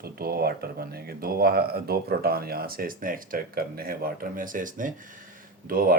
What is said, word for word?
तो दो वाटर बनेंगे, दो दो प्रोटॉन यहाँ से इसने एक्सट्रैक्ट करने हैं वाटर में से, इसने दो वाटर